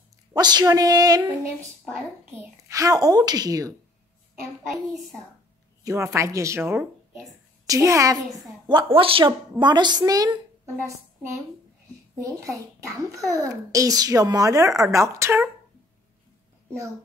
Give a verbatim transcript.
What's your name? My name is Sparky. How old are you? I'm five years old. You are five years old? Yes. Do you have what? What's your mother's name? Mother's name Nguyễn Thị Cẩm Phương. Is your mother a doctor? No.